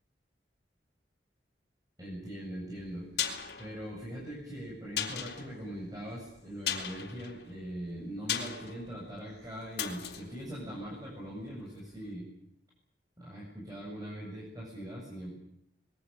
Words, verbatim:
Entiendo, entiendo. Pero fíjate que, por ejemplo, ahora que me comentabas eh, lo de la alergia, eh, no me la quieren tratar acá en... Yo estoy en Santa Marta, Colombia, no sé si has escuchado alguna vez de esta ciudad, sin em-